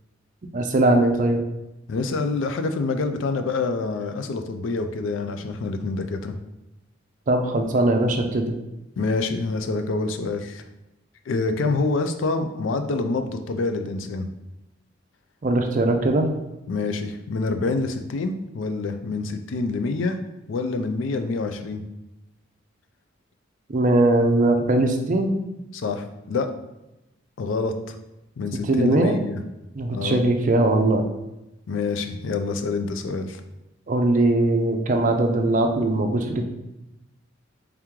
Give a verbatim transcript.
أسئلة عن إيه طيب؟ نسأل حاجة في المجال بتاعنا بقى، أسئلة طبية وكده يعني عشان احنا الاتنين دكاترة. طب خلصانة يا باشا ابتدي. ماشي، أنا هسألك أول سؤال. إيه، كم هو يا اسطى معدل النبض الطبيعي للإنسان؟ قول لي اختيارات كده. ماشي، من أربعين ل ستين ولا من ستين ل مية ولا من مية ل مية وعشرين؟ من أربعين لستين. صح. لا، غلط. من ستين ستين ل لمية. مية. أنا كنت اه. شاكك فيها والله. ماشي، يلا اسأل انت سؤال. قول لي كم عدد العظم الموجود في